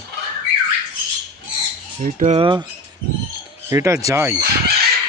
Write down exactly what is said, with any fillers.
এটা এটা যাই